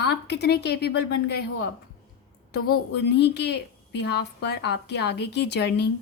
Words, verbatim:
आप कितने कैपेबल बन गए हो अब, तो वो उन्हीं के बिहाफ पर आपकी आगे की जर्नी